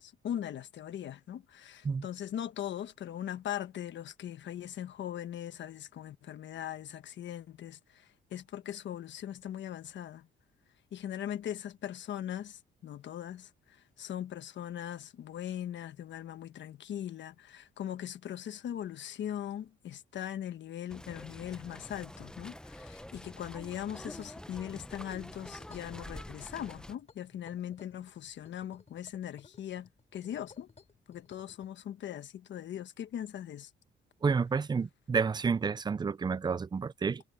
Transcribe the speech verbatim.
Es una de las teorías, ¿no? Mm. Entonces, no todos, pero una parte de los que fallecen jóvenes, a veces con enfermedades, accidentes, es porque su evolución está muy avanzada. Y generalmente esas personas, no todas, son personas buenas, de un alma muy tranquila, como que su proceso de evolución está en el nivel, en los niveles más altos, ¿no? Y que cuando llegamos a esos niveles tan altos ya no regresamos, ¿no? Ya finalmente nos fusionamos con esa energía que es Dios, ¿no? Porque todos somos un pedacito de Dios. ¿Qué piensas de eso? Uy, me parece demasiado interesante lo que me acabas de compartir.